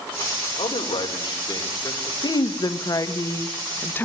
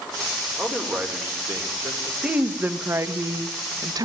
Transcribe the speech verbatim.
other writing things. Steve's been craggy and